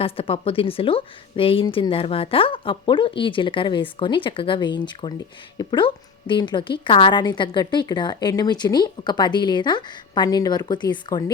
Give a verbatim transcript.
కాస్త పప్పు దినుసులు వేయించిన తర్వాత అప్పుడు ఈ జీలకర్ర వేసుకొని చక్కగా వేయించుకోండి. ఇప్పుడు దీంట్లోకి కారానికి తగ్గట్టు ఇక్కడ ఎండుమిర్చిని ఒక పది లేదా పన్నెండు వరకు తీసుకోండి.